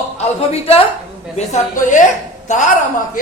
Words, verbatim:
alpha beta ব্যাসার্ধ এ তার আমাকে